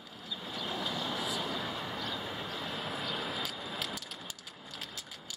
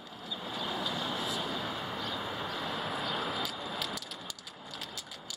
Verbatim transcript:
(no speech)